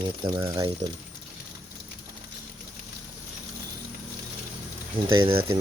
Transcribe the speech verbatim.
Init na mga ka-idol. Hintayin na natin